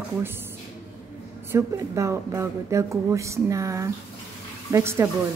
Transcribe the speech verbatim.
Tapos soup at bago, dagos na vegetable.